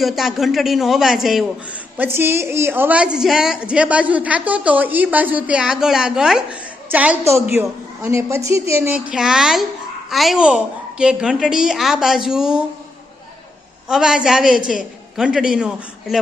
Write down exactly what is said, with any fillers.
ત્યાં ઘંટડીનો અવાજ આવ્યો. પછી એ અવાજ જ્યાં જે બાજુ થતો હતો એ બાજુ તે આગળ આગળ ચાલતો ગયો અને પછી તેને ખ્યાલ આવ્યો કે ઘંટડી આ બાજુ અવાજ આવે છે ઘંટડીનો. એટલે